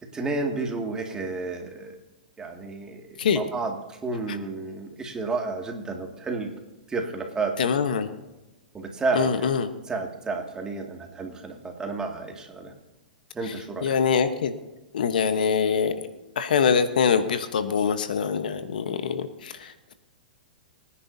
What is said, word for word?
التنين بييجوا هيك يعني مع أكيد. بعض بتكون إشي رائع جدًا وبتحل كتير خلافات تمامًا. وبتساعد إمم، يعني إمم. بتساعد بتساعد فعليًا إنها تحل الخلافات، أنا مع هاي الشغلة، أنت شو رأيك؟ يعني أكيد. يعني أحيانًا الاتنين بيغضبوا مثلًا يعني